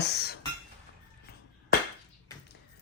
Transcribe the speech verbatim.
(no speech)